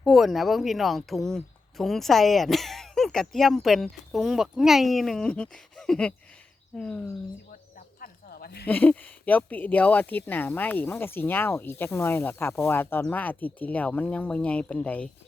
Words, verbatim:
พูดนะเบิ่งพี่น้องถุงถุงใส่อ่ะกระเทียมเป็นถุงบักไงหนึ่งเดี๋ยวเดี๋ยวอาทิตย์หน้ามาอีกมันก็สิยาวอีกจักหน่อยแหละค่ะเพราะว่าตอนมาอาทิตย์ที่แล้วมันยังบ่ใหญ่ปานใด